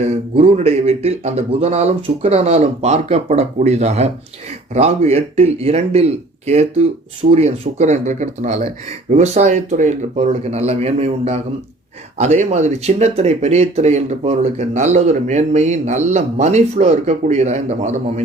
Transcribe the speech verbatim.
குருவினுடைய வீட்டில் அந்த புதனாலும் சுக்கிரனாலும் பார்க்கப்படக்கூடியதாக ராகு எட்டில் இரண்டில் கேத்து சூரியன் சுக்கிரன் இருக்கிறதுனால விவசாயத்துறை இருப்பவர்களுக்கு நல்ல மேன்மை உண்டாகும். அதே மாதிரி சின்னத்திரை பெரிய திரை இருப்பவர்களுக்கு நல்லதொரு மேன்மையும் நல்ல மணி ஃப்ளோ இருக்கக்கூடியதாக இந்த மாதம் அமைந்து